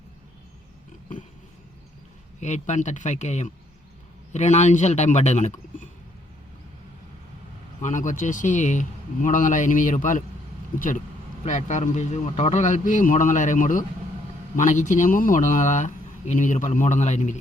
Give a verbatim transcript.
Eight point thirty five KM ఇరవై నాలుగు నిమిషాలు టైం పడ్డది మనకు మనకు వచ్చేసి మూడు వందల ఎనిమిది రూపాయలు ఇచ్చాడు ప్లాట్ఫామ్ ఫీజు. టోటల్ కలిపి మూడు వందల ఇరవై మూడు మనకి ఇచ్చినేమో మూడు వందల ఎనిమిది రూపాయలు మూడు వందల ఎనిమిది